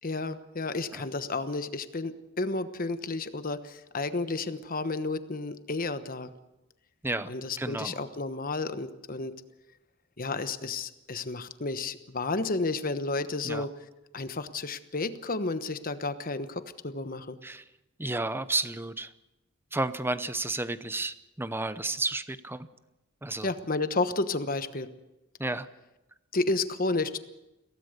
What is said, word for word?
Ja, ja, ich kann das auch nicht. Ich bin immer pünktlich oder eigentlich 'n paar Minuten eher da. Ja, Und das finde ich genau. auch normal und und ja, es es es macht mich wahnsinnig, wenn Leute Ja. so einfach zu spät kommen und sich da gar keinen Kopf drüber machen. Ja, absolut. Vor allem für manche ist das ja wirklich normal, dass sie zu spät kommen. Also Ja, meine Tochter zum Beispiel. Ja. Die ist chronisch